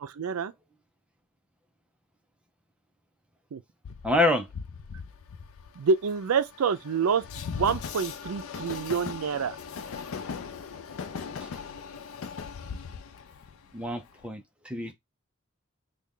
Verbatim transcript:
of naira. Am I wrong? The investors lost one point three trillion naira. one point three